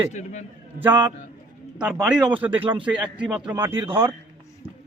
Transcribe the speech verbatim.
যা তার বাড়ির অবস্থা দেখলাম, সে একটি মাত্র মাটির ঘর,